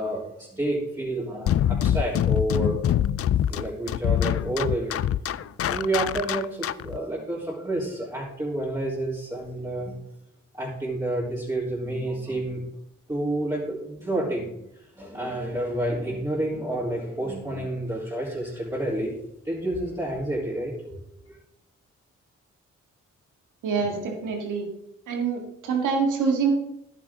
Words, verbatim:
uh, state feel abstract or like which are like overwhelming. And we often like, sup- uh, like uh, suppress active analysis and uh, acting the describes may seem too like dramatic. And uh, while ignoring or like postponing the choices temporarily, it reduces the anxiety, right? Yes, definitely. And sometimes choosing